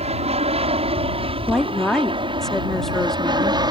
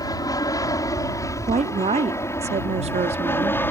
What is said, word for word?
"Quite right," said Nurse Rosemary.